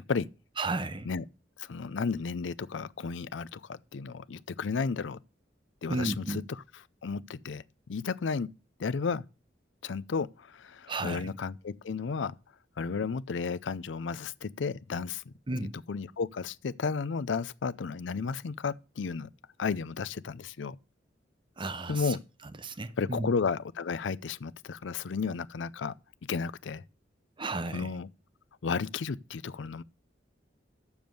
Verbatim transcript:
やっぱり、はい。ね、そのなんで年齢とか婚姻あるとかっていうのを言ってくれないんだろうってうんうん。私もずっと思ってて、言いたくないんであれば、ちゃんと我々のはい。関係っていうのは、我々はもっと恋愛感情をまず捨てて、ダンスっていうとうん。ころにフォーカスして、ただのダンスパートナーになりませんかっていうようなアイデアも出してたんですよ。ああ、でも、やっそうなんですね。ぱりうん。心がお互い入ってしまってたから、それにはなかなかいけなくて、はい。この割り切るっていうところの